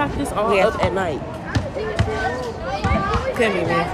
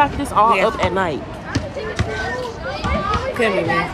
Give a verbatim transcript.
This all yep. up at night. Come here, man.